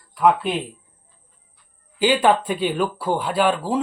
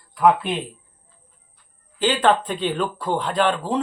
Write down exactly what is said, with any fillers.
থাকে। এ তার থেকে লক্ষ হাজার গুণ